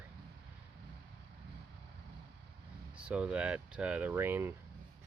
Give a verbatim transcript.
so that uh, the rain